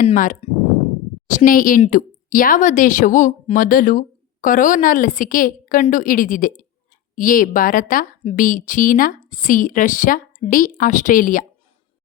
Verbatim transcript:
Myanmar. ಪ್ರಶ್ನೆ ಎಂಟು. ಯಾವ ದೇಶವು ಮೊದಲು ಕೊರೋನಾ ಲಸಿಕೆ ಕಂಡು ಹಿಡಿದಿದೆ? A Bharat, B China, C Russia, D Australia.